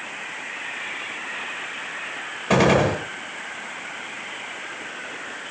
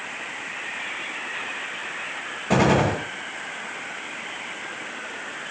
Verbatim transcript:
(no speech)